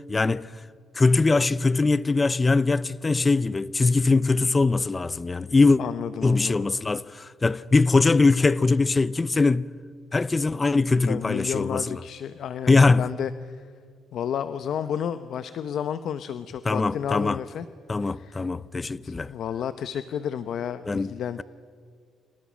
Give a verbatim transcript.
Yani kötü bir aşı, kötü niyetli bir aşı, yani gerçekten şey gibi, çizgi film kötüsü olması lazım yani. Evil Anladım bir şey anladım. olması lazım. Yani bir koca bir ülke, koca bir şey, kimsenin, herkesin aynı kötülüğü Tabii paylaşıyor olması milyonlarca lazım. kişi aynen öyle. Yani Ben de valla o zaman bunu başka bir zaman konuşalım. Çok tamam, vaktini almayayım tamam, Efe. tamam, tamam. Teşekkürler. Valla teşekkür ederim. Bayağı Ben bilgilendim.